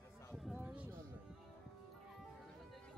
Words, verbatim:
इंशाल्लाह।